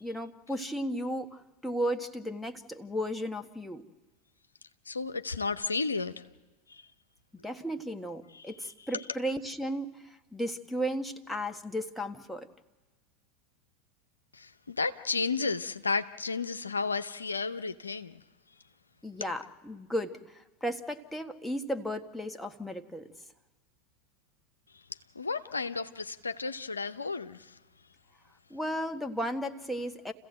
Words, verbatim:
you know pushing you towards to the next version of you. So it's not failure. Definitely no, it's preparation disquenched as discomfort. That changes. That changes how I see everything. Yeah, good. Perspective is the birthplace of miracles. What kind of perspective should I hold? Well, the one that says